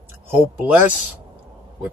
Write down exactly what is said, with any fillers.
Hopeless with